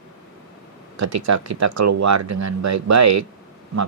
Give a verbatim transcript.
ketika kita keluar dengan baik-baik,